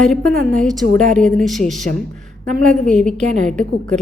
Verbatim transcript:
പരിപ്പ് നന്നായി ചൂടാറിയതിനു ശേഷം നമ്മളത് വേവിക്കാനായിട്ട് കുക്കറിൽ